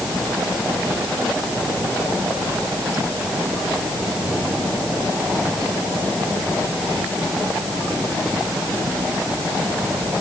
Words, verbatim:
(no speech)